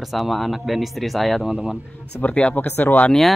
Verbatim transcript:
bersama anak dan istri saya, teman-teman. Seperti apa keseruannya?